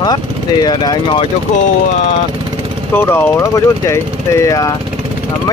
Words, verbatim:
hết thì để ngồi cho khô khô đồ đó cô chú anh chị. Thì